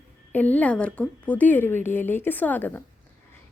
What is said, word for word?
എല്ലാവർക്കും പുതിയൊരു വീഡിയോയിലേക്ക് സ്വാഗതം.